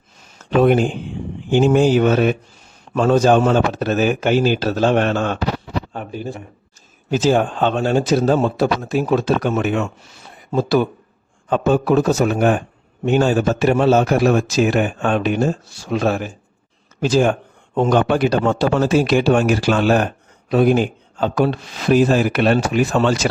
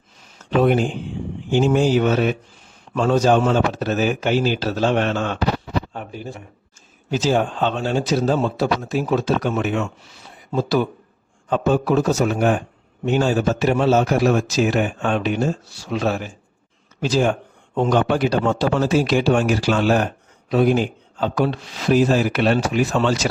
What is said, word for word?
ரோகிணி, இனிமே இவர் மனோஜ் அவமானப்படுத்துறது, கை நீட்டுறதுலாம் வேணாம் அப்படின்னு. விஜயா, அவன் நினச்சிருந்தா மொத்த பணத்தையும் கொடுத்துருக்க முடியும். முத்து, அப்போ கொடுக்க சொல்லுங்கள். மீனா, இதை பத்திரமா லாக்கரில் வச்சிரு அப்படின்னு சொல்கிறாரு. விஜயா, உங்கள் அப்பா கிட்ட மொத்த பணத்தையும் கேட்டு வாங்கியிருக்கலாம்ல. ரோகிணி, அக்கௌண்ட் ஃப்ரீஸாக இருக்கலன்னு சொல்லி சமாளிச்சிடறாங்க.